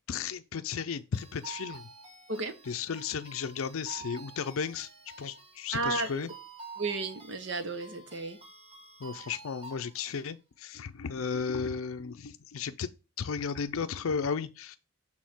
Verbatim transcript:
très peu de séries et très peu de films. Ok. Les seules séries que j'ai regardées, c'est Outer Banks. Je pense, je sais ah, pas si tu connais. Oui, oui, moi j'ai adoré cette série. Ouais, franchement, moi j'ai kiffé. Euh... J'ai peut-être regardé d'autres. Ah oui,